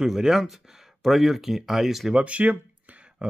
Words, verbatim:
вариант проверки. А если вообще